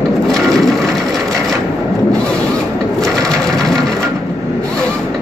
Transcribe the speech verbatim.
(no speech)